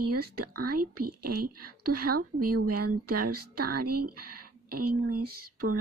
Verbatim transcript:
use the I P A to help me when they're studying English pronunciation.